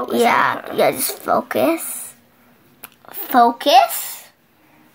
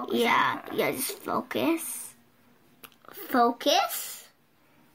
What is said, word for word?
Yeah, yeah, just focus. Focus.